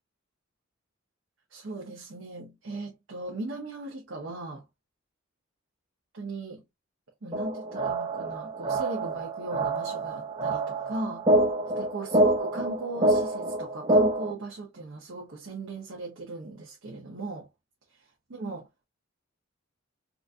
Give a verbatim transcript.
そうですね。えっと、南アフリカは、ほんとに、もう何て言ったらいいのかな、こうセレブが行くような場所があったりとか、で、こうすごく観光施設とか観光場所っていうのはすごく洗練されてるんですけれども、でも